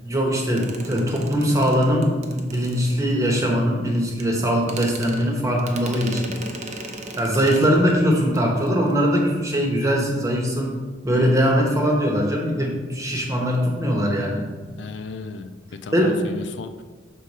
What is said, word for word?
Yok işte e, toplum sağlığının, bilinçli yaşamanın, bilinçli ve sağlıklı beslenmenin farkındalığı için. Yani zayıfların da kilosunu tartıyorlar. Onlara da şey güzelsin, zayıfsın, böyle devam et falan diyorlar canım. Bir de şişmanları tutmuyorlar yani. Ee, ve tabii Ben, söyle son.